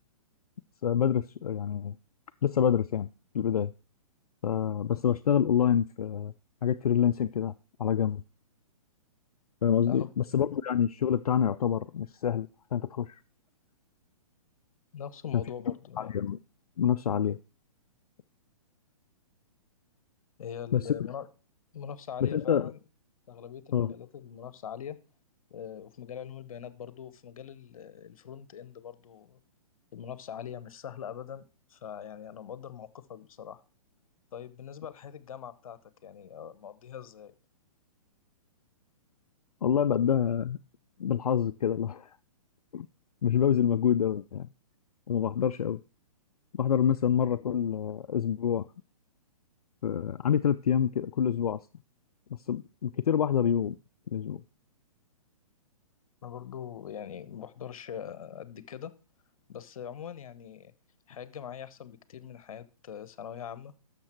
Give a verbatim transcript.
بس بدرس يعني، لسه بدرس يعني في البداية. ف- بس بشتغل اونلاين في حاجات فريلانسنج كده على جنب. فاهم لا قصدي؟ بس برضه يعني الشغل بتاعنا يعتبر مش سهل عشان انت تخش، نفس عشان في الموضوع برضو منافسة يعني. عالية. منافسة عالية. هي بس انت المنا- المنافسة بس عالية انت فعلا. في أغلبية اه المجالات المنافسة عالية. آه، وفي مجال علوم البيانات برضو، وفي مجال ال- الفرونت إند برضو المنافسة عالية، مش سهلة أبدا. فيعني أنا مقدر موقفك بصراحة. طيب بالنسبة لحياة الجامعة بتاعتك، يعني آه، مقضيها إزاي؟ والله بقدها بالحظ كده، لا مش ببذل مجهود قوي يعني، وما بحضرش قوي. بحضر مثلا مرة كل اسبوع. آه، عندي ثلاث ايام كده كل اسبوع اصلا، بس كتير بحضر يوم في الاسبوع. أنا برضو يعني مبحضرش آه، قد كده. بس عموما يعني الحياة الجامعية أحسن بكتير من حياة آه، ثانوية عامة.